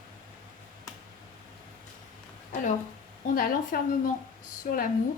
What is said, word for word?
Alors, on a l'enfermement sur l'amour.